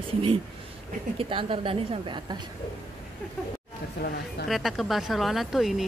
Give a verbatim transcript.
Sini kita antar Dani sampai atas. Kereta ke Barcelona tuh ini